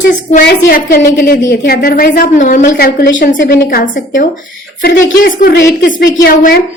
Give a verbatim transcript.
Squares याद करने के लिए दिए थे, अदरवाइज आप नॉर्मल कैलकुलेशन से भी निकाल सकते हो। फिर देखिए इसको रेट किस पे किया हुआ है,